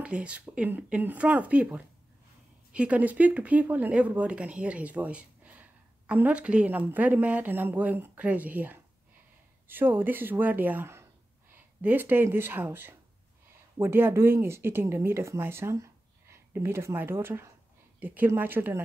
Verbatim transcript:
place in, in front of people. He can speak to people and everybody can hear his voice. I'm not clean. I'm very mad and I'm going crazy here. So this is where they are. They stay in this house. What they are doing is eating the meat of my son, the meat of my daughter. They kill my children.